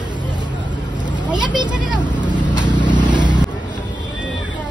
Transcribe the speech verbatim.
भैया पीछे नहीं रहो।